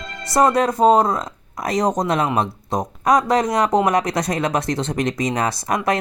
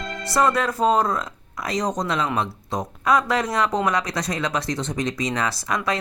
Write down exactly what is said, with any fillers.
So therefore, ayoko na lang mag-talk. At dahil nga po malapit na siya ilabas dito sa Pilipinas, antayin